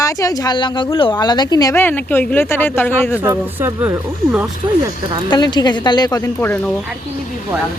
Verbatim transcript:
আচ্ছা ওই ঝাল লঙ্কাগুলো আলাদা কি নেবে নাকি ওইগুলোই তাহলে তরকারিতে দেবো? সব ও নষ্ট হয়ে যাচ্ছে। তাহলে ঠিক আছে, তাহলে কদিন পরে নেবো। আর কি নিবি বল?